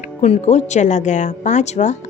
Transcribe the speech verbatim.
कुंड को चला गया। पांचवा,